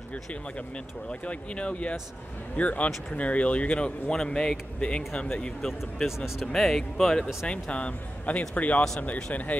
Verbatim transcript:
You're treating them like a mentor. Like, like you know, yes, you're entrepreneurial. You're going to want to make the income that you've built the business to make. But at the same time, I think it's pretty awesome that you're saying, hey,